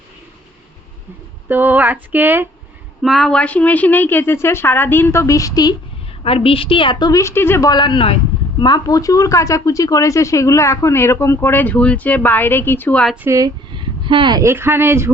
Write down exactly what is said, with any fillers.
তো আজকে মা ওয়াশিং মেশিনেই কেচেছে। সারাদিন তো বৃষ্টি, আর বৃষ্টি এত বৃষ্টি যে বলার নয়। মা প্রচুর কাচাকুচি করেছে, সেগুলো এখন এরকম করে ঝুলছে। বাইরে কিছু আছে, হ্যাঁ এখানে